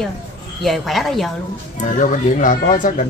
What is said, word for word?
về khỏe tới giờ luôn. Mà vô bệnh viện là có xác định